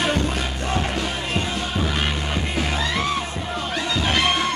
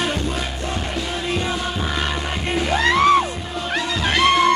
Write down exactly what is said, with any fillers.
(no speech)